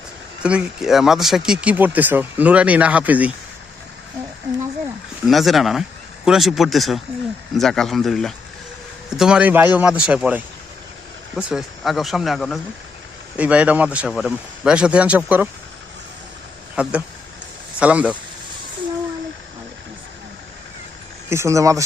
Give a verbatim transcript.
তুমি মাদ্রাসায় কি কি পড়তেছো? নুরানি না হাফেজি? নাজেরা না না কোরআন শরীফ পড়তেছো? যাক আলহামদুলিল্লাহ। তোমার এই ভাইও মাদ্রাসায় পড়ে, বুঝছো? আগাও সামনে আগাও নাজবো। এই ভাইটা মাদ্রাসায় পড়ে। ভাইয়ের সাথে হ্যান্ডশেক করো, হাত দাও, সালাম দাও। কি সুন্দর মাদ্রাসা।